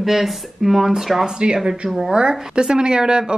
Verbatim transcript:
this monstrosity of a drawer. This I'm gonna get rid of.